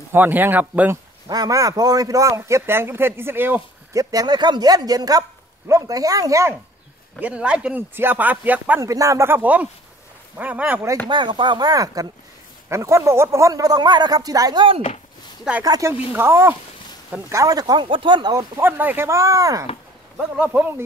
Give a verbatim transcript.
ห่อนแห้งครับเบิ้งมามาพอพี่น้องเก็บแตงจุ่มเทศอิสราเอลเก็บแตงในค่ำเย็นเย็นครับลมก็แห้งแห้งเย็นไหลจนเสียผาเปียกปั้นเป็นน้ำแล้วครับผมมามาผู้ใดที่มาก็เฝ้ามากันกันคนบ่อดบ่ทนไม่ต้องมานะครับที่ได้เงินที่ได้ค่าเครื่องบินเขากันกล่าวว่าจะของอดทนเอาทนได้แค่มาเบิ้งรถผม